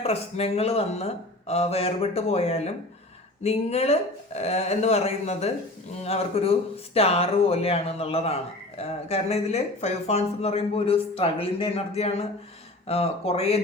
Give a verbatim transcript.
പ്രശ്നങ്ങൾ വന്ന് വേർപെട്ട് പോയാലും നിങ്ങൾ എന്ന് പറയുന്നത് അവർക്കൊരു സ്റ്റാർ പോലെയാണെന്നുള്ളതാണ്. കാരണം ഇതിൽ ഫൈവ് ഓഫ് വാണ്ട്സ് എന്ന് പറയുമ്പോൾ ഒരു സ്ട്രഗിളിൻ്റെ എനർജിയാണ്. കുറേ